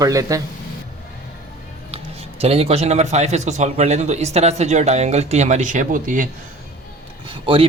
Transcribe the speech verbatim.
पढ़ लेते हैं। चलें जी, क्वेश्चन नंबर फाइव है, इसको सॉल्व कर लेते हैं। तो इस तरह से जो है ट्रायंगल की हमारी शेप होती है और ये